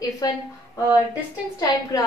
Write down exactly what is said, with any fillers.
if an uh, distance time graph